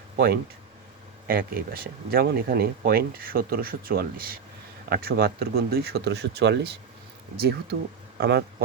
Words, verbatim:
Point এক এই পাশে, যেমন এখানে পয়েন্ট সতেরোশো চুয়াল্লিশ, আটশো বাহাত্তর গুণ দুই সতেরোশো চুয়াল্লিশ। যেহেতু আমার